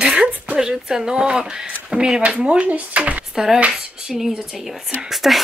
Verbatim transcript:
двенадцать ложится, но по мере возможности стараюсь сильно не затягиваться. Кстати,